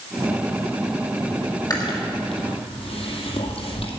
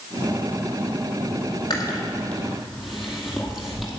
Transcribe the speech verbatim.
(no speech)